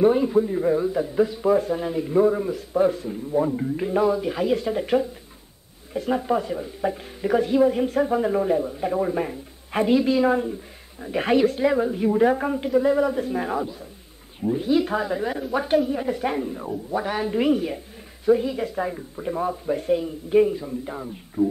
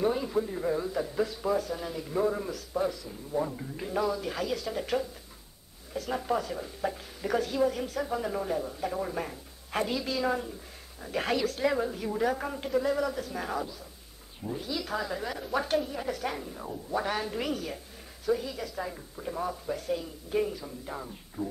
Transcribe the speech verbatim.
knowing fully well that this person, an ignoramus person, wanted to know the highest of the truth. It's not possible. But because he was himself on the low level, that old man. Had he been on the highest level, he would have come to the level of this man also. He thought that, well, what can he understand? What I am doing here? So he just tried to put him off by saying, giving some down.